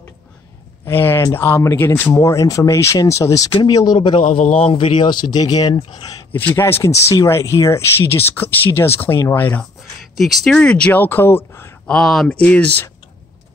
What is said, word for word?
and I'm going to get into more information. So this is going to be a little bit of a long video, so dig in. If you guys can see right here, she just she does clean right up. The exterior gel coat um, is